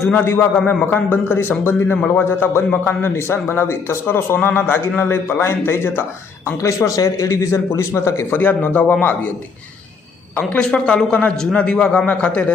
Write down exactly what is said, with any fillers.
જૂના દીવા ગામે મકાન બંધ કરી સંબંધીને મળવા જતા બંધ મકાનને નિશાન બનાવી તસ્કરો સોનાના દાગીના લઈ પલાયન થઈ જતા અંકલેશ્વર શહેર એ ડિવિઝન પોલીસ મથકે ફરિયાદ નોંધાવવામાં આવી હતી। અંકલેશ્વર તાલુકાના જૂના દીવા ગામે ખાતે